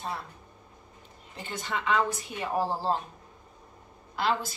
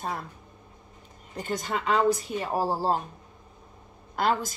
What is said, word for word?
time, because I was here all along. I was